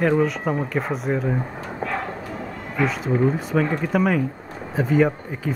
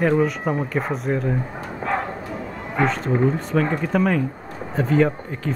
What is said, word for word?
Eles estão aqui a fazer este barulho, se bem que aqui também havia aqui